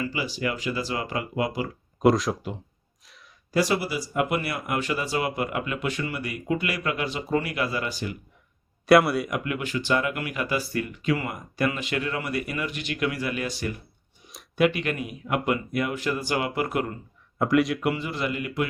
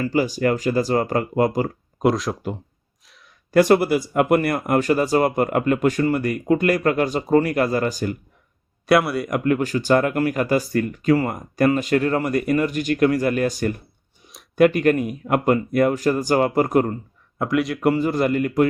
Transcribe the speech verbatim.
Plus या औषधाचा वापर वापर करू शकतो. त्यासोबतच आपण या औषधाचा वापर आपल्या पशूंमध्ये कुठल्याही प्रकारचा क्रोनिक आजार असेल, त्यामध्ये आपले पशु चारा कमी खात असतील किंवा त्यांना शरीरामध्ये एनर्जीची कमी झाली असेल, त्या ठिकाणी आपण या औषधाचा वापर करून आपले जे कमजोर झालेले